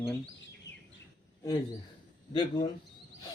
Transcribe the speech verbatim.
এই যে দেখুন